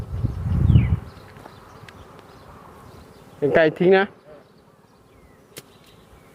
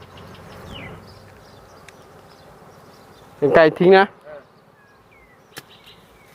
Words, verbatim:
ไก่ทิ้งนะ